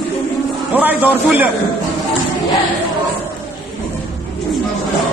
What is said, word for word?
Alright, door, full.